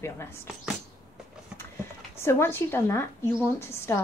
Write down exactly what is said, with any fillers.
be honest. So once you've done that, you want to start